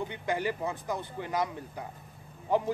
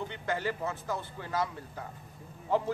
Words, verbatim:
जो भी पहले पहुंचता उसको इनाम मिलता। और